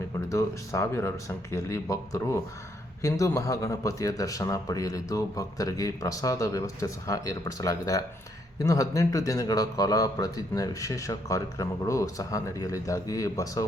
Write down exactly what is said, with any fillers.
ಹಮ್ಮಿಕೊಂಡಿದ್ದು ಸಾವಿರಾರು ಸಂಖ್ಯೆಯಲ್ಲಿ ಭಕ್ತರು ಹಿಂದೂ ಮಹಾಗಣಪತಿಯ ದರ್ಶನ ಪಡೆಯಲಿದ್ದು ಭಕ್ತರಿಗೆ ಪ್ರಸಾದ ವ್ಯವಸ್ಥೆ ಸಹ ಏರ್ಪಡಿಸಲಾಗಿದೆ. ಇನ್ನು ಹದಿನೆಂಟು ದಿನಗಳ ಕಾಲ ಪ್ರತಿದಿನ ವಿಶೇಷ ಕಾರ್ಯಕ್ರಮಗಳು ಸಹ ನಡೆಯಲಿದ್ದಾಗಿ ಬಸವ